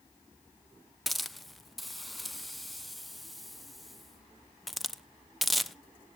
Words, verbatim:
(no speech)